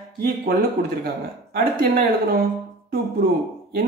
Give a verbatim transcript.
ஈக்குவல்னு கொடுத்துருக்காங்க. அடுத்து என்ன எழுதணும்? To prove